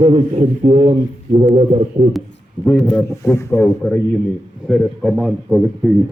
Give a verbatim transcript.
Чемпіон і володар Кубку, виграш Кубка України серед команд колективів